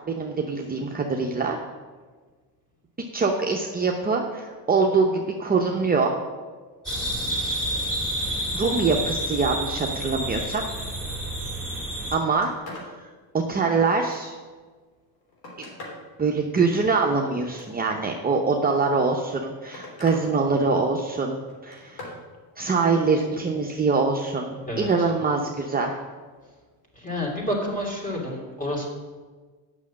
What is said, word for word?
benim de bildiğim kadarıyla. Birçok eski yapı olduğu gibi korunuyor. Rum yapısı yanlış hatırlamıyorsam. Ama oteller böyle gözüne alamıyorsun yani. O odaları olsun, gazinoları olsun, sahillerin temizliği olsun. Evet. İnanılmaz güzel. Yani bir bakıma şöyle, orası